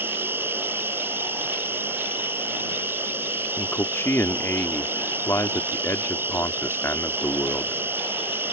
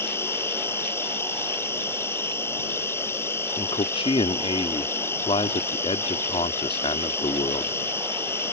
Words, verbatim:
And Colchian Ae lies at the edge of Pontus and of the world.